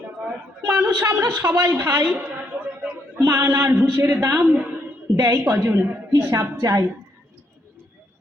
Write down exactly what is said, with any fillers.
মানুষ আমরা সবাই ভাই, মান আর হুঁশের দাম দেয় কজন হিসাব চাই।